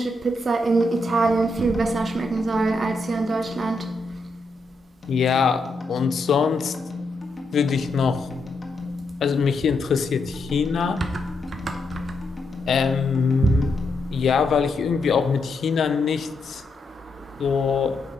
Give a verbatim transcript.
Pizza in Italien viel besser schmecken soll als hier in Deutschland. Ja, und sonst würde ich noch, also mich interessiert China. Ähm, ja, weil ich irgendwie auch mit China nicht so